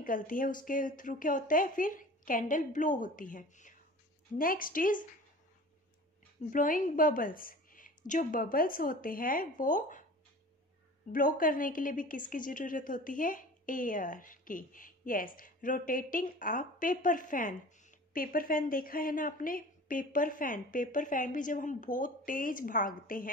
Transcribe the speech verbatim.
निकलती है, उसके थ्रू क्या होता है, फिर कैंडल ब्लो होती है। Next is blowing bubbles. जो बबल्स होते हैं वो ब्लो करने के लिए भी किसकी ज़रूरत होती है, एयर की। Yes, rotating a paper fan. Paper fan देखा है ना आपने, पेपर फैन पेपर फैन भी जब हम बहुत तेज भागते हैं